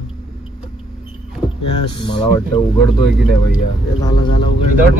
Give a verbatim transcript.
Yes मला वाटतं उघडतोय की नाही भैया. झाला झाला उघड.